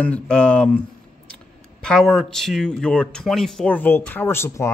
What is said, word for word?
and um, power to your twenty-four volt power supply.